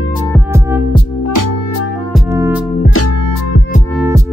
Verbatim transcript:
(no speech)